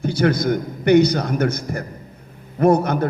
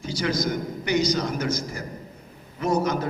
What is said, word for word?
Teachers face understep, work under